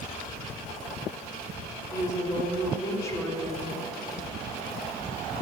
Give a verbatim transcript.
is a moment of maturity.